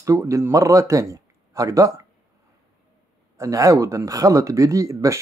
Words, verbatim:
للمرة الثانية هكذا نعاود نخلط بيدي باش